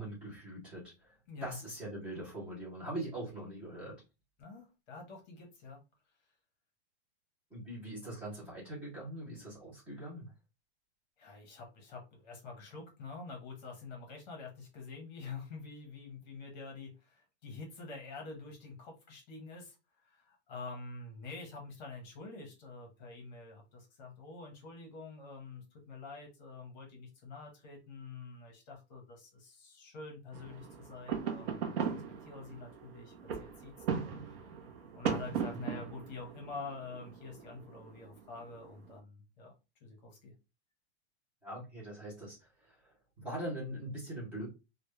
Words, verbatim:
Gehütet. Ja. Das ist ja 'ne wilde Formulierung, habe ich auch noch nie gehört. Na, ja doch, die gibt's, ja. Und wie wie ist das Ganze weitergegangen? Wie ist das ausgegangen? Ja, ich habe ich habe erst mal geschluckt, ne? Na gut, saß hinterm Rechner, der hat nicht gesehen, wie wie wie wie mir da die die Hitze der Erde durch den Kopf gestiegen ist. Ähm, ne, ich habe mich dann entschuldigt, äh, per E-Mail, habe das gesagt: „Oh, Entschuldigung, ähm, es tut mir leid, ähm, wollte Ihnen nicht zu nahe treten. Ich dachte, das ist schön, persönlich zu sein. Ähm, ich respektiere Sie natürlich, ich werde Sie jetzt siezen.“ Und dann hat er gesagt: „Na ja, gut, wie auch immer, ähm, hier ist die Antwort auf Ihre Frage“ und dann, ja, tschüssikowski. Ja, okay, das heißt, das war dann 'nen 'n bisschen 'n blö